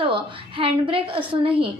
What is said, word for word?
handbrake असूनही